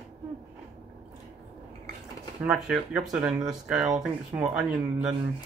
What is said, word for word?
I'm actually at the opposite end of the scale. I think it's more onion than